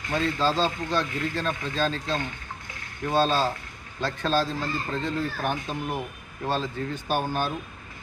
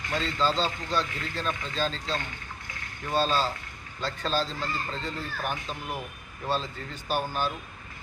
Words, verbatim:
మరి దాదాపుగా గిరిజన ప్రజానికం ఇవాళ లక్షలాది మంది ప్రజలు ఈ ప్రాంతంలో ఇవాళ జీవిస్తూ ఉన్నారు.